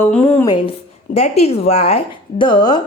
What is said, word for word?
movements. That is why the